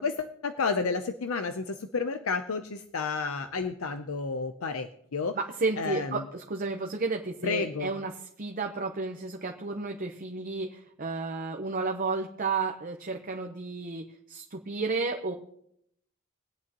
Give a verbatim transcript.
Questa cosa della settimana senza supermercato ci sta aiutando parecchio. Ma senti, Ehm o scusami, posso chiederti se è Prego. una sfida proprio nel senso che a turno i tuoi figli, ehm, uno alla volta, ehm, cercano di stupire o